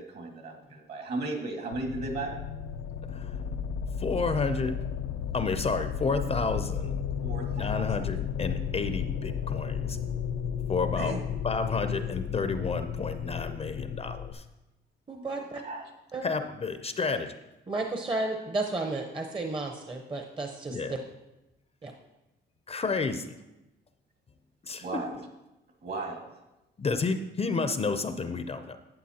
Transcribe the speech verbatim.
the coin that I'm going to buy. How many? Wait, how many did they buy? Four hundred. I mean, sorry, four thousand nine hundred and eighty bitcoins for about five hundred and thirty-one point nine million dollars. Who bought that? Half of it. Strategy. MicroStrategy. That's what I meant. I say Monster, but that's just yeah. the yeah. Crazy. Wild. Wild. Does he? He must know something we don't know.